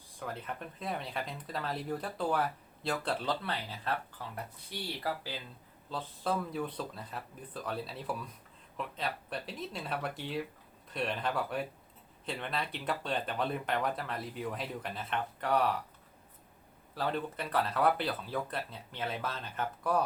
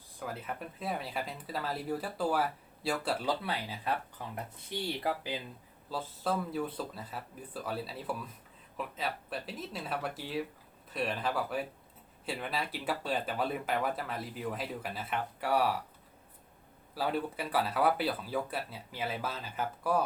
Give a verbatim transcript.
สวัสดีครับเพื่อนๆวันนี้ครับเพนก็จะมารีวิวเจ้าตัวโยเกิร์ตรสใหม่นะครับของดัชชี่ก็เป็นรสส้มยูสุนะครับยูสุออเรนจ์อันนี้ผมผมแอบเปิดไปนิดนึงนะครับเมื่อกี้เผลอนะครับแบบเออเห็นว่าน่ากินก็เปิดแต่ว่าลืมไปว่าจะมารีวิวให้ดูกันนะครับก็เราดูกันก่อนนะครับว่าประโยชน์ของโยเกิร์ตเนี่ยมีอะไรบ้างนะครับก็